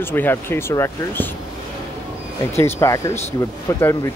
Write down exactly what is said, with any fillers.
We have case erectors and case packers. You would put that in between